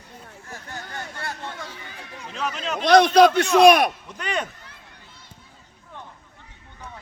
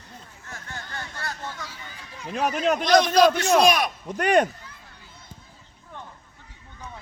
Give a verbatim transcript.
До нього, до нього, до нього, Остап пішов! Один!